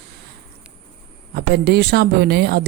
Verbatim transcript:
അപ്പം എൻ്റെ ഈ ഷാമ്പുവിന്